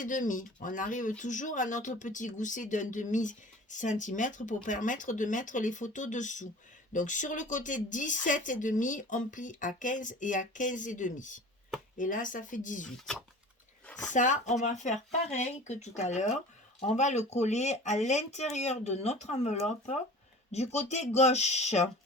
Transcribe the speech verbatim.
demi. On arrive toujours à notre petit gousset d'un demi centimètre pour permettre de mettre les photos dessous. Donc sur le côté dix-sept et demi, on plie à quinze et à quinze et demi. Et là, ça fait dix-huit. Ça, on va faire pareil que tout à l'heure. On va le coller à l'intérieur de notre enveloppe du côté gauche.